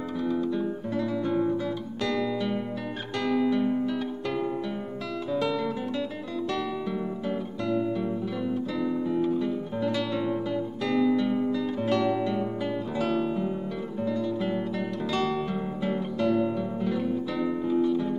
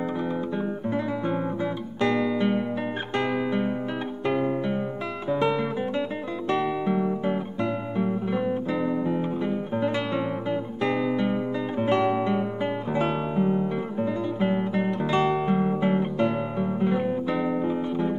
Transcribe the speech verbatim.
(no speech)